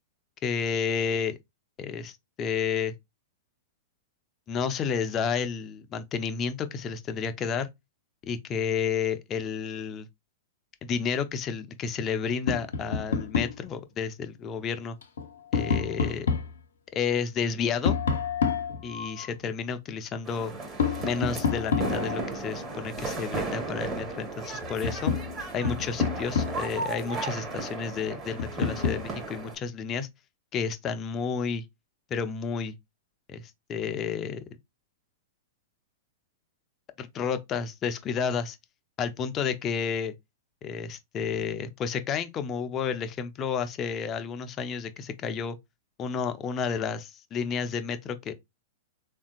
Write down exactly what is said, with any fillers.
que este, no se les da el mantenimiento que se les tendría que dar y que el dinero que se, que se le brinda al metro desde el gobierno eh, es desviado y se termina utilizando menos de la mitad de lo que se supone que se brinda para el metro. Entonces por eso hay muchos sitios, eh, hay muchas estaciones de, del metro de la Ciudad de México y muchas líneas que están muy, pero muy este, rotas, descuidadas, al punto de que este, pues se caen, como hubo el ejemplo hace algunos años de que se cayó uno, una de las líneas de metro que